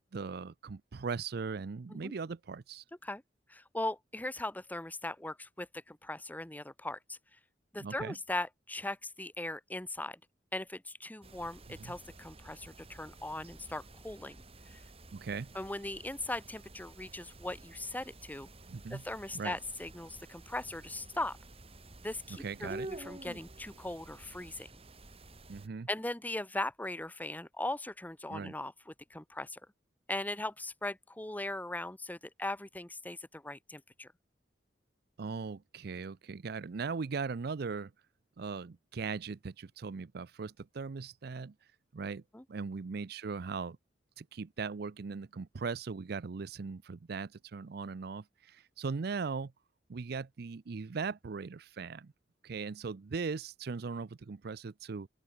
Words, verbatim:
the compressor, and Mhm. maybe other parts. Okay. Well, here's how the thermostat works with the compressor and the other parts. The Okay. thermostat checks the air inside, and if it's too warm, it tells the compressor to turn on and start cooling. Okay. And when the inside temperature reaches what you set it to, the Hmm. Right. thermostat signals the compressor to stop. This keeps Okay. your Got it. food from getting too cold or freezing. Hmm. And then the evaporator fan also turns on and Right. off with the compressor, and it helps spread cool air around so that everything stays at the right temperature. Okay. Okay. Got it. Now we got another uh, gadget that you've told me about. First, the thermostat, right? Mhm. And we made sure how to keep that working. Then the compressor, we got to listen for that to turn on and off. So now we got the evaporator fan. Okay. And so this turns on and off with the compressor to